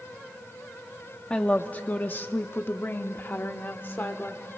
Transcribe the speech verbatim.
I love to go to sleep with the rain pattering outside like